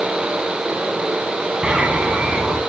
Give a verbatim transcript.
(no speech)